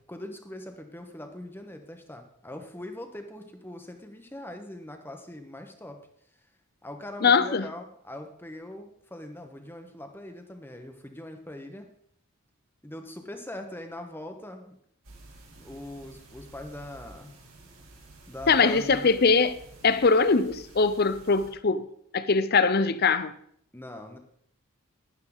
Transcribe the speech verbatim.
Quando eu descobri esse app, eu fui lá pro Rio de Janeiro testar. Aí eu fui e voltei por, tipo, cento e vinte reais na classe mais top. Aí o caramba, que legal. Aí eu peguei, eu falei, não, vou de ônibus lá pra ilha também. Aí eu fui de ônibus pra ilha e deu super certo. Aí na volta, os, os pais da... da... Tá, mas esse app é por ônibus? Ou por, por tipo, aqueles caronas de carro? Não,